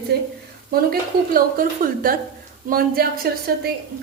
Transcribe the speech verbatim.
म्हणून ते खूप लवकर फुलतात, म्हणजे अक्षरशः ते